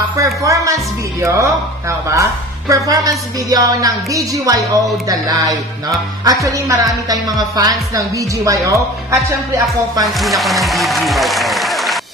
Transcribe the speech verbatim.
Performance video, tama ba? Performance video ng B G Y O The Light, no? Actually, marami tayong mga fans ng B G Y O at syempre ako, fans din ako ng B G Y O.